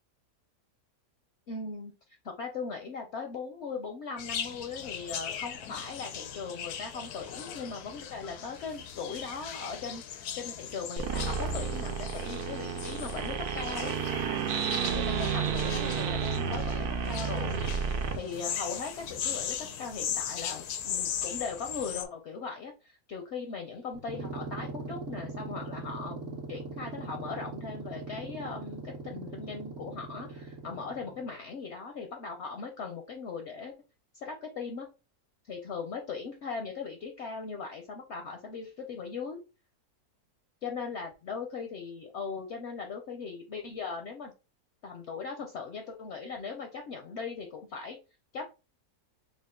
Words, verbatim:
Ừm, thật ra tui nghĩ là tới bốn mươi, bốn lăm, năm mươi á thì, ờ, không phải là thị trường người ta không tuyển, nhưng mà vấn đề là tới cái tuổi đó ở trên trên thị trường mà người ta hổng có tuyển thì mình sẽ tuyển những cái vị trí mà quản lý cấp cao á. Thì trong cái tầm tuổi của người là đang tới quản lý cấp cao rồi, thì, ờ, hầu hết các vị trí quản lý cấp cao hiện tại là, ừm, cũng đều có người rồi, kiểu vậy á. Trừ khi mà những công ty họ tái cấu trúc nè, xong hoặc là họ triển khai, tức là họ mở rộng thêm về cái, ơ, cái tình kinh doanh của họ á, họ mở thêm một cái mảng gì đó thì bắt đầu họ mới cần một cái người để set up cái team á, thì thường mới tuyển thêm những cái vị trí cao như vậy, xong bắt đầu họ sẽ build cái team ở dưới. Cho nên là đôi khi thì ừ, cho nên là đôi khi thì bây giờ nếu mà tầm tuổi đó thực sự nha, tôi nghĩ là nếu mà chấp nhận đi thì cũng phải chấp